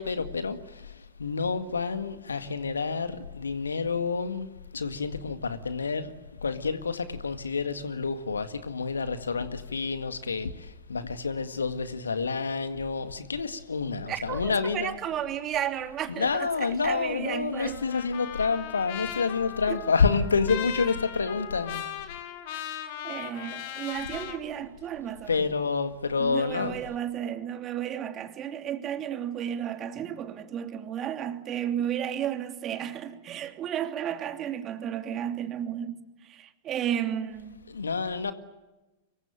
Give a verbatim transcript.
pero, pero no van a generar dinero suficiente como para tener cualquier cosa que consideres un lujo, así como ir a restaurantes finos, que vacaciones dos veces al año, si quieres una, o sea, una vida. Pero como mi vida normal, no, o sea, no, mi vida no, no estés haciendo trampa, no estés haciendo trampa, pensé mucho en esta pregunta. Eh, y así es mi vida actual, más o menos. Pero, pero... No me, voy de, no me voy de vacaciones. Este año no me pude ir de vacaciones porque me tuve que mudar. Gasté, me hubiera ido, no sé, unas re vacaciones con todo lo que gasté en la mudanza. Eh, no, no, no.